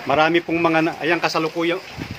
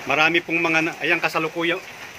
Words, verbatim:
Marami pong mga, ayan kasalukuyang,